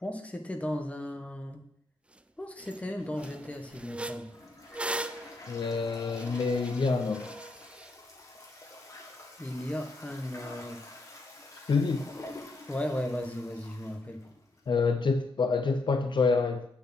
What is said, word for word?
pense que c'était dans un. Je pense que c'était même dans G T A si je me trompe. Euh, mais il y a un autre. Il y a un. Euh... Je te dis. Ouais, ouais, vas-y, vas-y, je me rappelle. Euh, Jet, Jetpack Joyride.